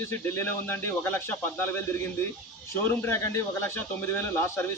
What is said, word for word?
ఢిల్లీలో ఉందండి, ఒక లక్ష పద్నాలుగు వేలు తిరిగింది. షోరూమ్ ట్రాక్ అండి, ఒక లక్ష తొమ్మిది వేలు లాస్ట్ సర్వీస్